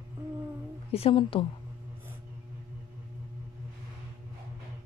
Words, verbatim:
Kisa man to?